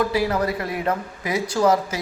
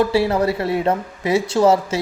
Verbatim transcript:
செங்கோட்டையன் அவர்களிடம் பேச்சுவார்த்தை